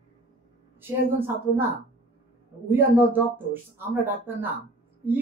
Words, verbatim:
সে একজন ছাত্র না, উই আর নট ডক্টরস, আমরা ডাক্তার না।